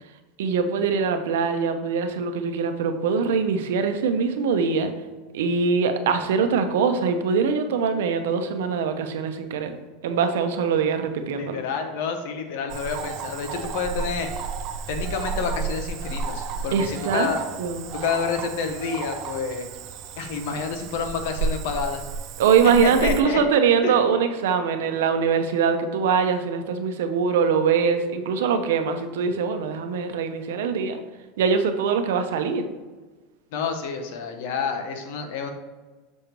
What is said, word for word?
y yo pudiera ir a la playa, pudiera hacer lo que yo quiera, pero puedo reiniciar ese mismo día y hacer otra cosa y pudiera yo tomarme ahí hasta dos semanas de vacaciones sin querer, en base a un solo día repitiéndolo. Literal, no, sí, literal, no había pensado. De hecho, tú puedes tener técnicamente vacaciones infinitas, porque si tú cada, Exacto. tú cada vez del día, pues, imagínate si fueran vacaciones pagadas. O imagínate incluso teniendo un examen en la universidad que tú vayas y no estás muy seguro, lo ves, incluso lo quemas y tú dices, bueno, déjame reiniciar el día, ya yo sé todo lo que va a salir. No, sí, o sea, ya es una, es